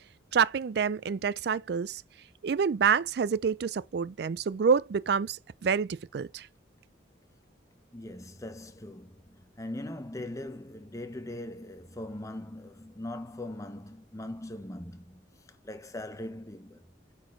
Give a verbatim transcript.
trapping them in debt cycles. Even banks hesitate to support them, so growth becomes very difficult. Yes, that's true. And you know, they live day to day uh, for month, uh, not for month, month to month, like salaried people.